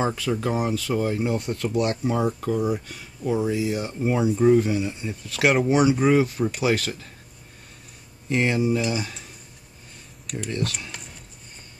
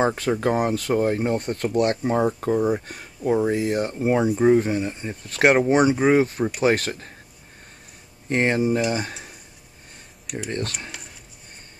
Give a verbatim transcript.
marks are gone, so I know if it's a black mark or or a uh, worn groove in it. And if it's got a worn groove, replace it. And uh, here it is.